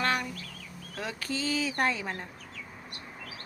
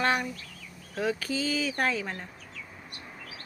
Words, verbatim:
ล่างนี่เออขี้ไส้มันนะ